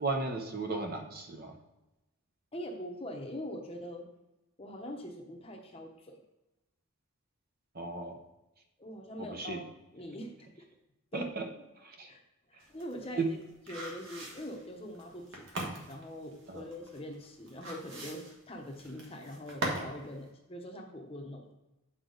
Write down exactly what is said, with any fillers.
外面的食物都很难吃吗？哎，也不会耶因为我觉得我好像其实不太挑嘴，哦，我好像没我不有到信。你，因为我现在已经觉得就是因为有时候我妈不煮，然后我就随便吃，然后可能就烫个青菜，然后调一个，比如说像火锅那种